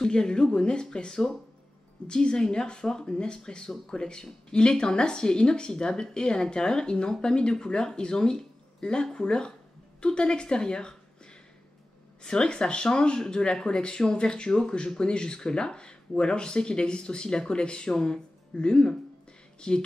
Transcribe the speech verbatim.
il y a le logo Nespresso Designer for Nespresso Collection. Il est en acier inoxydable et à l'intérieur, ils n'ont pas mis de couleur, ils ont mis la couleur tout à l'extérieur. C'est vrai que ça change de la collection Vertuo que je connais jusque-là, ou alors je sais qu'il existe aussi la collection Lume, qui est